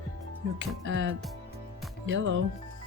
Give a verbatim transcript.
You can add yellow.